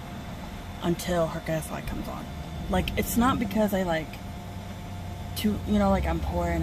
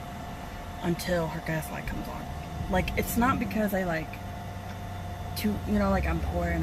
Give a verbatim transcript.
until her gaslight comes on. Like, it's not because I like to, you know, like I'm poor and